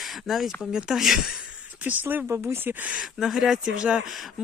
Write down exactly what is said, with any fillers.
Навіть пам'ятаю, пішли в бабусі на грядці вже